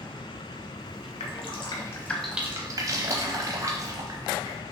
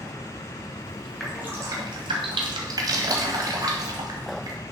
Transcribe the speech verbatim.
(no speech)